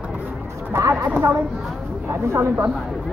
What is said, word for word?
Đá đá chân sau lên, đá chân sau lên Tuấn.